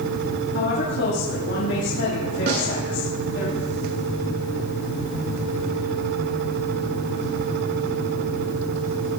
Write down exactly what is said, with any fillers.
However closely one may study the fair sex, their